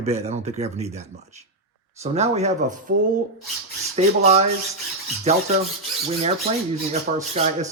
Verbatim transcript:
bed. I don't think we ever need that much. So now we have a full stabilized Delta Wing airplane using F R Sky S